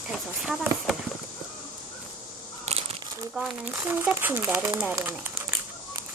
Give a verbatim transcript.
해서 사봤어요. 이거는 흰 제품 메르메르네.